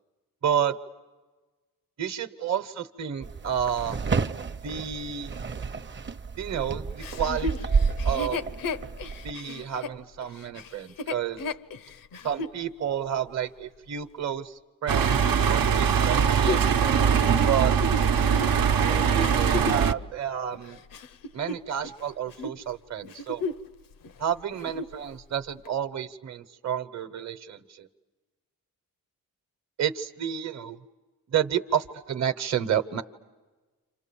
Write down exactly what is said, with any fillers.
But you should also think uh the you know the quality of the having some many friends, because some people have like a few close friends or big friendship, but many people have um many casual or social friends. So having many friends doesn't always mean stronger relationship. It's the you know the depth of the connection that matters.